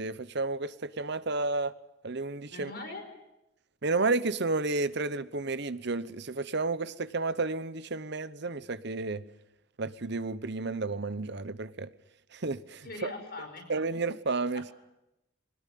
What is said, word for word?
E facciamo questa chiamata alle undici. Meno male? Meno male che sono le tre del pomeriggio. Se facevamo questa chiamata alle undici e mezza, mi sa che la chiudevo prima e andavo a mangiare perché Ti veniva fame. fa venire fame.